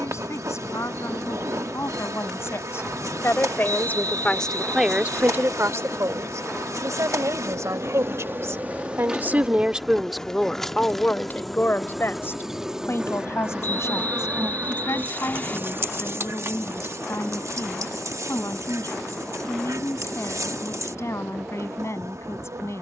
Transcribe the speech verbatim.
Thanks, Bob. I'm all for one and six. Feather fans with advice to the players printed across the poles. The seven ages on poker chips. And souvenir spoons galore, all warranted Gorham's best. Quaint old houses and shops, and a tread quietly to those little windows of diamond panes hung on hinges. A maiden's hair that looks down on brave men in coats of mail.